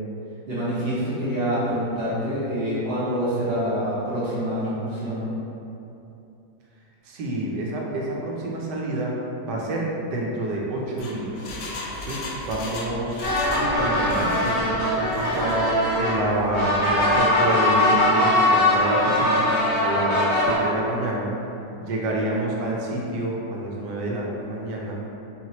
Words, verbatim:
De manifiesto quería preguntarte eh, cuándo va a ser la próxima incursión. Sí, esa, esa próxima salida va a ser dentro de ocho días, ¿sí? Vamos únicamente a pasar en la, en la puerta de servicio que está en la oficina a las siete de la mañana. Llegaríamos al sitio a las nueve de la mañana